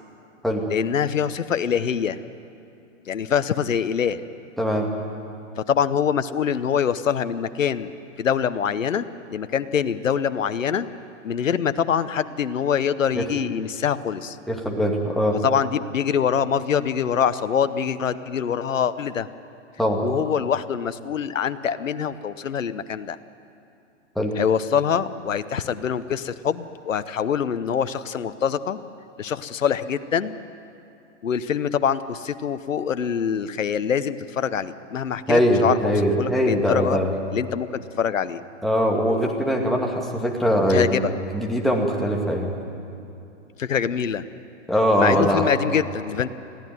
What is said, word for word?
حلو. لإنها فيها صفة إلهية، يعني فيها صفة زي إله. تمام. فطبعًا هو مسؤول إن هو يوصّلها من مكان في دولة معيّنة لمكان تاني في دولة معيّنة، من غير ما طبعًا حد إن هو يقدر ياخ ييجي يمسّها خالص. ياخد باله، آه. فطبعًا دي بيجري وراها مافيا، بيجري وراها عصابات، بيجري وراها بيجري وراها كل ده، طبعًا. وهو لوحده المسؤول عن تأمينها وتوصيلها للمكان ده. حلو. هيوصّلها وهتحصل بينهم قصة حُب، وهتحوّله من إن هو شخص مرتزقة لشخص صالح جدًا، والفيلم طبعًا قصته فوق الخيال، لازم تتفرّج عليه، مهما أحكي لك مش هايل، هاعرف أوصفه هايل، لك هايل فعلًا، للدرجة فعلًا. اللي أنت ممكن تتفرّج عليه. آه، وغير كده كمان حاسّه فكرة هيعجبك. يعني جديدة ومختلفة يعني. فكرة جميلة، آه، مع آه، إنه فيلم قديم أنا جدًا